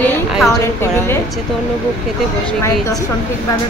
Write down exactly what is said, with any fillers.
আয়োজন করা হয়েছে। তো অন্নভোগ খেতে বসে গিয়েছি। দর্শন ঠিকভাবে